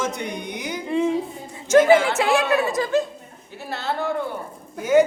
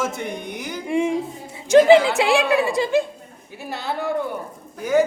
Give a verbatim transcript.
చెయ్యి చూపి, నీ చెయ్యి ఎక్కడుంది చూపి. ఇది నా నోరు.